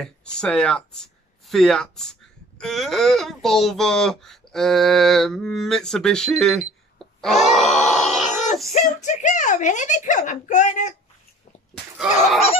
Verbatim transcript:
Seat, Fiat, uh, Volvo, uh, Mitsubishi. Oh, soon to come. Here they come. I'm going to... Oh.